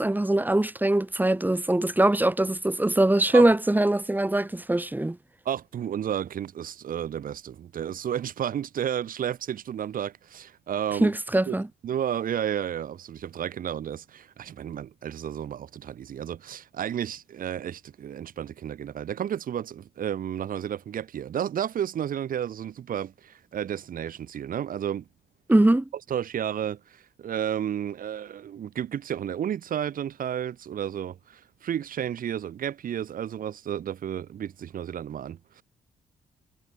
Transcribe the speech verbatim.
einfach so 'ne anstrengende Zeit ist und das glaube ich auch, dass es das ist, aber schön Ach. mal zu hören, dass jemand sagt, das ist voll schön. Ach du, unser Kind ist äh, der Beste. Der ist so entspannt, der schläft zehn Stunden am Tag. Ähm, Glückstreffer. nur, ja, ja, ja, absolut. Ich habe drei Kinder und er ist, ach, ich meine, mein ältester Sohn war auch total easy. Also eigentlich äh, echt äh, entspannte Kinder generell. Der kommt jetzt rüber zu, ähm, nach Neuseeland von Gap Year. Da, dafür ist Neuseeland ja so ein super äh, Destination-Ziel, ne? Also Mhm. Austauschjahre ähm, äh, gibt es ja auch in der Uni-Zeit dann teils oder so Free Exchange Years oder Gap Years, all sowas. Da, dafür bietet sich Neuseeland immer an.